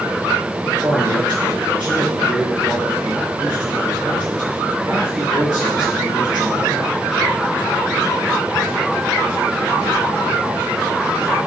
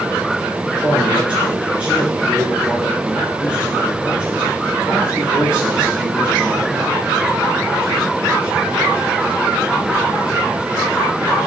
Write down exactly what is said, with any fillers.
Finally, Chile created one of the most peaceful countries, perhaps the oasis of the region right now.